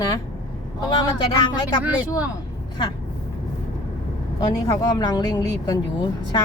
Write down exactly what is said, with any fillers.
นะเพราะว่ามันจะดังไว้กับเลขช่วงค่ะตอนนี้เขาก็กำลังเร่งรีบกันอยู่